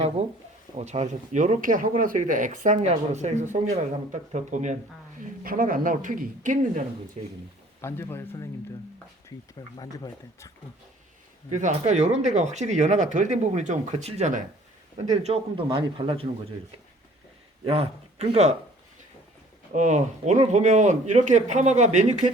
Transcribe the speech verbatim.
하고 어, 잘하셨. 이렇게 하고 나서 여기다 액상약으로 써서 성경을 한번 딱 더 보면 파마가 안 나올 턱이 있겠느냐는 거죠. 여기는. 만져봐요, 선생님들. 뒤 만져봐야 돼. 자꾸. 그래서 아까 이런 데가 확실히 연화가 덜 된 부분이 좀 거칠잖아요. 근데 조금 더 많이 발라주는 거죠, 이렇게. 야, 그러니까 어, 오늘 보면 이렇게 파마가 매니큐어